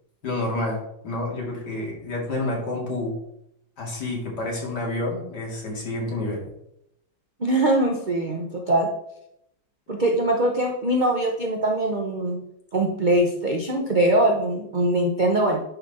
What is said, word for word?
lo normal, ¿no? Yo creo que ya tener una compu así que parece un avión es el siguiente nivel. Sí, total. Porque yo me acuerdo que mi novio tiene también un, un PlayStation, creo, algún, un Nintendo, bueno,